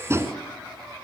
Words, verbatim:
(no speech)